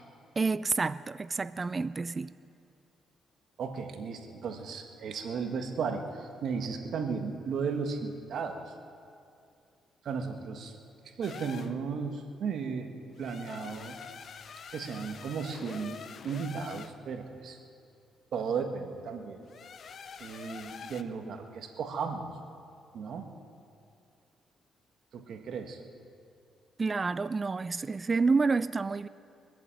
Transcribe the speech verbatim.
Exacto, exactamente, sí. Ok, listo. Entonces, eso del vestuario. Me dices que también lo de los invitados. O sea, nosotros pues tenemos eh, planeado que sean como cien invitados, pero pues todo depende también eh, del lugar que escojamos, ¿no? ¿Tú qué crees? Claro, no, es- ese número está muy bien.